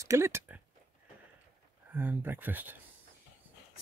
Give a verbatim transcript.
skillet and breakfast.